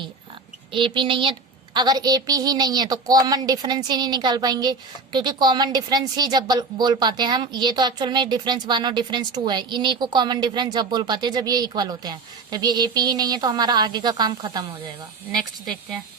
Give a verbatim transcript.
AP नहीं है, अगर एपी ही नहीं है तो कॉमन डिफरेंस ही नहीं निकाल पाएंगे, क्योंकि कॉमन डिफरेंस ही जब बोल पाते हैं हम, ये तो एक्चुअल में डिफरेंस वन और डिफरेंस टू है, इन्हीं को कॉमन डिफरेंस जब बोल पाते हैं जब ये इक्वल होते हैं। जब ये एपी ही नहीं है तो हमारा आगे का काम खत्म हो जाएगा। नेक्स्ट देखते हैं।